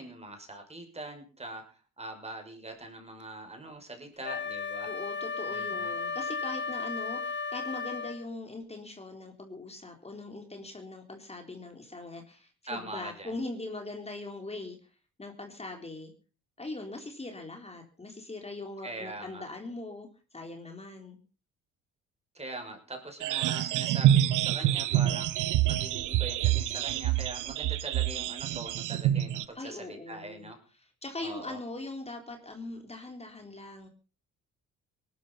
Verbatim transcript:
May mga sakitan, ta ah, balikatan ng mga ano, salita, 'di ba? Oo, totoo Mm. 'yun. Kasi kahit na ano, kahit maganda yung intensyon ng pag-uusap o nung intensyon ng pagsabi ng isang, ah, Tama ka feedback, kung diyan. hindi maganda yung way ng pagsabi, ayun masisira lahat. Masisira yung, ah, Kaya nga. pinaghandaan mo, sayang naman. Kaya nga. Tapos yung mga sinasabi mo sa kanya parang magiging iba yung dating sa kanya kaya maganda talaga yung ano, tono talaga, eh, ng Ay pagsasalita, eh, oo. 'no? Tsaka yung Oo. ano, yung dapat, um, dahan-dahan lang.